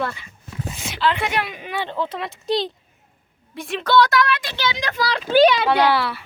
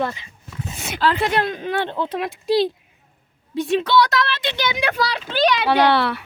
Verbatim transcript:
Bak. Arka camlar otomatik değil. Bizimki otomatik hem de farklı yerde. Baba.